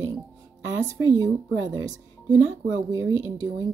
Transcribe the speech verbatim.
As for you, brothers, do not grow weary in doing